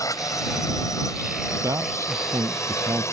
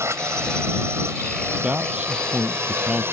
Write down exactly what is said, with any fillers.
Stops point to count